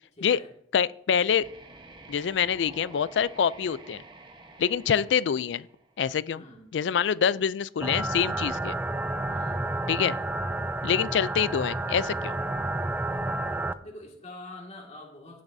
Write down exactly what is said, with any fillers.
ठीक ये है। क- पहले जैसे मैंने देखे हैं बहुत सारे कॉपी होते हैं, लेकिन चलते दो ही हैं। ऐसा क्यों? हम्म। जैसे मान लो दस बिजनेस खुले हैं सेम चीज के, ठीक है, लेकिन चलते ही दो हैं, ऐसा क्यों? देखो इसका ना अ, बहुत